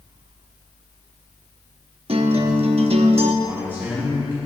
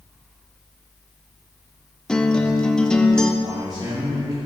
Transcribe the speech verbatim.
One examine.